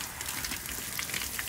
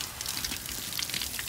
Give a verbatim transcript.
(no speech)